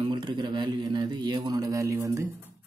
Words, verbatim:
நம்மள்ட்ட இருக்கிற வேல்யூ என்னது, ஏ ஒன் ஓட வேல்யூ வந்து